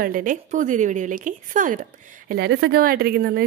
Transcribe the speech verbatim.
പുതിയൊരു വീഡിയോയിലേക്ക് സ്വാഗതം. എല്ലാവരും സുഖമായിട്ടിരിക്കുന്നു